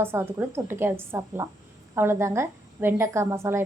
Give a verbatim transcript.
சாதத்து கூட தொட்டுக்கே வச்சு சாப்பிட்லாம். அவ்வளோதாங்க. வெண்டைக்காய் மசாலா